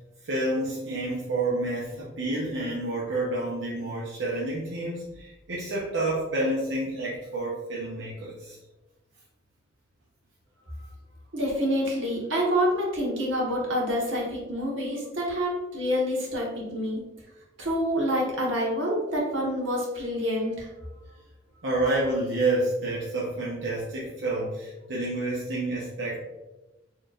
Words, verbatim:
Films aim for mass appeal and water down the more challenging themes. It's a tough balancing act for filmmakers. Definitely. I got me thinking about other sci-fi movies that have really stuck with me. Through like Arrival, that one was brilliant. Arrival, yes, that's a fantastic film. The linguistic aspect